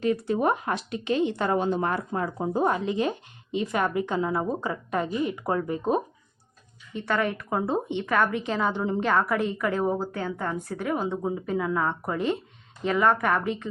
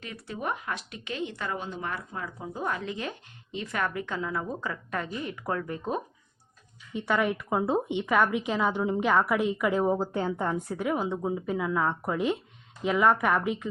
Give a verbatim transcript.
ಇಟ್ಟಿರ್ತೀವೋ ಅಷ್ಟಕ್ಕೆ ಈ ಥರ ಒಂದು ಮಾರ್ಕ್ ಮಾಡಿಕೊಂಡು ಅಲ್ಲಿಗೆ ಈ ಫ್ಯಾಬ್ರಿಕನ್ನು ನಾವು ಕರೆಕ್ಟಾಗಿ ಇಟ್ಕೊಳ್ಬೇಕು. ಈ ಥರ ಇಟ್ಕೊಂಡು ಈ ಫ್ಯಾಬ್ರಿಕ್ ಏನಾದರೂ ನಿಮಗೆ ಆ ಕಡೆ ಈ ಕಡೆ ಹೋಗುತ್ತೆ ಅಂತ ಅನಿಸಿದರೆ ಒಂದು ಗುಂಡು ಪಿನ್ನನ್ನು ಹಾಕ್ಕೊಳ್ಳಿ. ಎಲ್ಲ ಫ್ಯಾಬ್ರಿಕ್